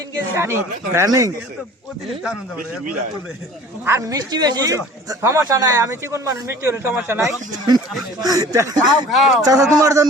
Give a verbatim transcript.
আর মিষ্টি বেশি সমস্যা নাই, আমি চিকন মানুষ, মিষ্টি হলে সমস্যা নাই। চাচা তোমার জন্য